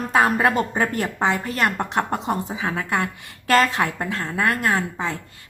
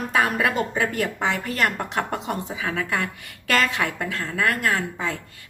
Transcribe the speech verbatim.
ตามระบบระเบียบไปพยายามประคับประคองสถานการณ์แก้ไขปัญหาหน้างานไป